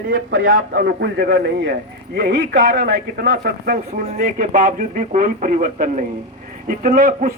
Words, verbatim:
लिए पर्याप्त अनुकूल जगह नहीं है। यही कारण है कितना सत्संग सुनने के बावजूद भी कोई परिवर्तन नहीं। इतना कुछ